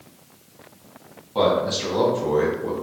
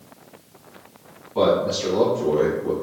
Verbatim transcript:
But Mister Lovejoy,